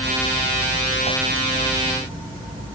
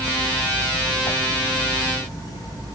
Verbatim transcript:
(no speech)